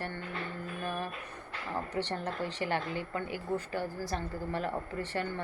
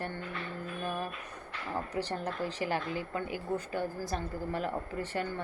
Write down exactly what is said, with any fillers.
ऑपरेशनला पैसे लागले. पण एक गोष्ट अजून सांगते तुम्हाला, ऑपरेशन